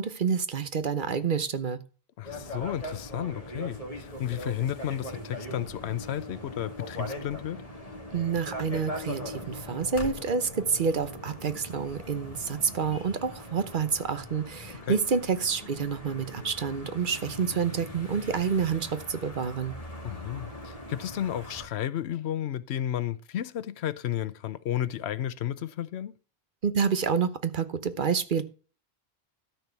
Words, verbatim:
Du findest leichter deine eigene Stimme. Ach so, interessant, okay. Und wie verhindert man, dass der Text dann zu einseitig oder betriebsblind wird? Nach einer kreativen Phase hilft es, gezielt auf Abwechslung in Satzbau und auch Wortwahl zu achten. Okay. Lies den Text später nochmal mit Abstand, um Schwächen zu entdecken und die eigene Handschrift zu bewahren. Mhm. Gibt es denn auch Schreibeübungen, mit denen man Vielseitigkeit trainieren kann, ohne die eigene Stimme zu verlieren? Und da habe ich auch noch ein paar gute Beispiele.